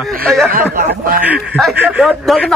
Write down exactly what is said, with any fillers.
Ay, ay,